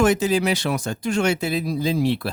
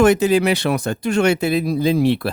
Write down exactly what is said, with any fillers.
été les méchants, ça a toujours été l'ennemi, quoi.